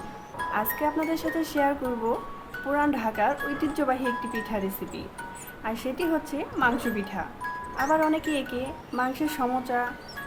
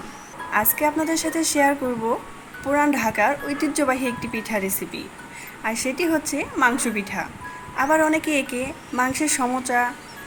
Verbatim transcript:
আজকে আপনাদের সাথে শেয়ার করব পুরান ঢাকার ঐতিহ্যবাহী একটি পিঠা রেসিপি, আর সেটি হচ্ছে মাংস পিঠা। আবার অনেকে একে মাংসের সমোচা